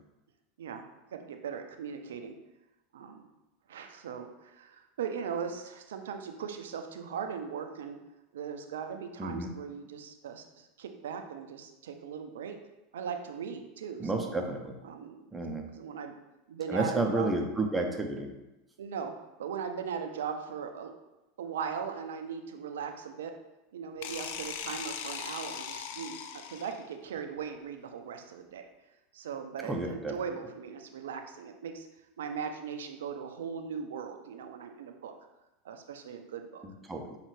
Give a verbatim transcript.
Yeah, gotta get better at communicating. Um, so but, you know, it's sometimes you push yourself too hard in work, and there's gotta be times Mhm. where you just, uh, s s kick back and just take a little break. I like to read too, Most so, definitely. um, Mhm. 'cause when I've been And at that's a not really job a group activity. No, but when I've been at a job for a a while and I need to relax a bit, you know, maybe I'll set a timer for an hour and just read, uh, 'cause I could get carried away and read the whole rest of the day. So but Oh, it's yeah, enjoyable definitely. for me and it's relaxing. It makes my imagination go to a whole new world, you know, when I'm in a book, especially a good book. Totally.